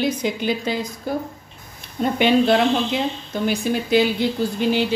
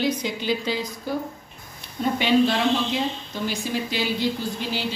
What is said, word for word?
सेक लेते हैं इसको। ना पैन गरम हो गया तो मैं इसी में तेल घी कुछ भी नहीं